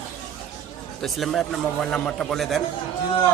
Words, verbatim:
তো ইসলাম ভাই আপনার মোবাইল নাম্বারটা বলে দেন।